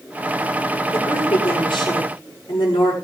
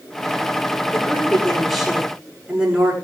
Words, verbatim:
The creek begins to, and the north